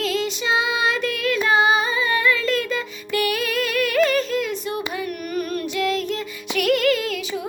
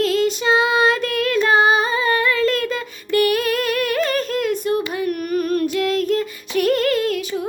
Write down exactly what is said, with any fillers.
ईशादिलालित देहि सुभञ्जय श्री